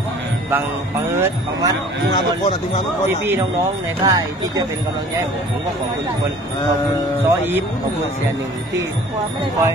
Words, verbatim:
บางบางเอิร์ธบางมัดทีมงานทุกคนทีมงานทุกคนพี่ๆน้องๆในค่ายที่จะเป็นกำลังใจผมผมก็ขอบคุณทุกคนขอบคุณซออีฟขอบคุณเสียหนึ่งที่คอย